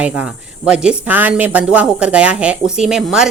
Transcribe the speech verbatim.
आएगा। वह जिस स्थान में बंधुआ होकर गया है उसी में मर